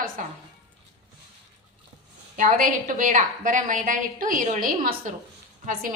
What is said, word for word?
ಯಾವುದೇ ಹಿಟ್ಟು ಬೇಡ, ಬರೀ ಮೈದಾ ಹಿಟ್ಟು, ಈರುಳ್ಳಿ, ಮೊಸರು, ಹಸಿ